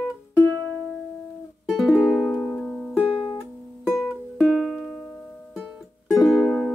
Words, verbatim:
(no speech)